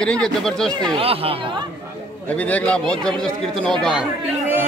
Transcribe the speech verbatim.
करेंगे जबरदस्त। अभी देख ला बहुत जबरदस्त कीर्तन होगा।